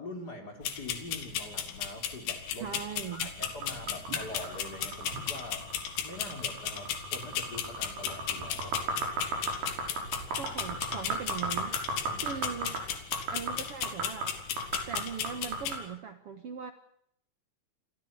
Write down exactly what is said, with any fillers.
รุ่นใหม่มาทุกปีที่หลังๆมาก็คือแบบรถแล้วก็มาแบบตลอดเลยอะไรเงี้ยผมคิดว่าไม่น่าหมดนะครับคนน่าจะซื้อประกันตลอดอยู่แล้วก็ของของมันเป็นอย่างนั้นคืออันนี้ก็ใช่แต่ว่าแต่ทีนี้มันก็มีอุปสรรคตรงที่ว่า